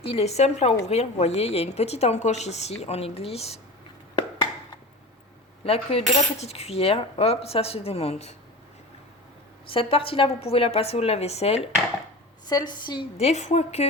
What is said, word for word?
Il est simple à ouvrir, vous voyez, il y a une petite encoche ici, on y glisse la queue de la petite cuillère, hop, ça se démonte. Cette partie-là, vous pouvez la passer au lave-vaisselle. Celle-ci, des fois que